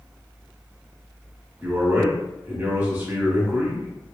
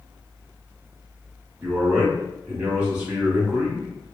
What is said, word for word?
You are right. It narrows the sphere of inquiry.